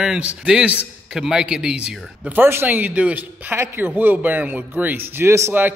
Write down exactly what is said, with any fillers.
This could make it easier. The first thing you do is pack your wheel bearing with grease, just like